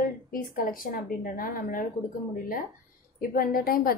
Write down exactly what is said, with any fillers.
Piece collection அப்படின்றனால நம்மளால கொடுக்க முடியல. இப்போ இந்த டைம்